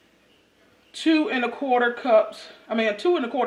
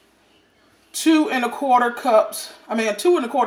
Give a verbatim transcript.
two and a quarter cups, I mean two and a quarter